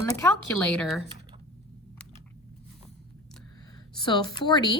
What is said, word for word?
on the calculator. So forty